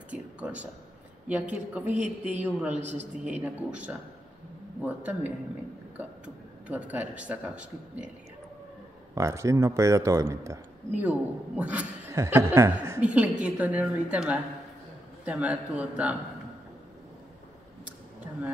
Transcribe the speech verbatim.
kirkkonsa. Ja kirkko vihittiin juhlallisesti heinäkuussa vuotta myöhemmin, tuhatkahdeksansataakaksikymmentäneljä. Varsin nopeita toimintaa. Joo, mutta mielenkiintoinen oli tämä, tämä, tuota, tämä